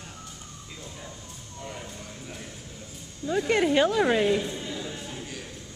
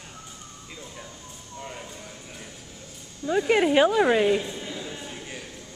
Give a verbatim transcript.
Look at Hillary.